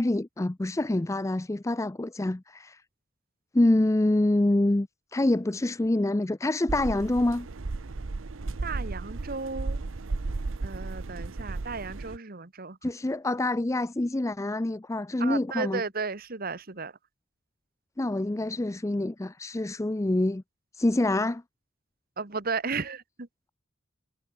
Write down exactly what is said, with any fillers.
是啊、不是很发达，属于发达国家。嗯，它也不是属于南美洲，它是大洋洲吗？大洋洲，呃，等一下，大洋洲是什么洲？就是澳大利亚、新西兰啊那一块儿，这是那啊，一块儿吗？对对对，是的，是的。那我应该是属于哪个？是属于新西兰？呃，不对。